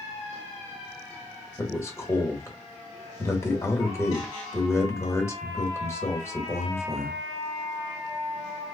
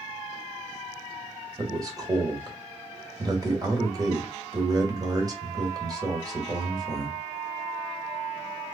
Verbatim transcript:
It was cold, and at the outer gate the Red Guardsmen built themselves a bonfire.